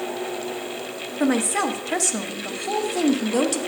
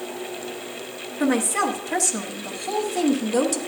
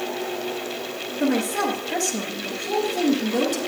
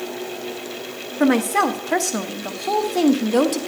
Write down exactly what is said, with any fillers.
For myself, personally, the whole thing can go to